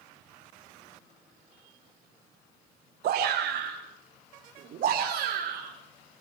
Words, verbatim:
(no speech)